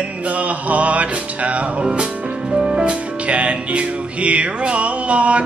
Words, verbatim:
In the heart of town, can you hear a lark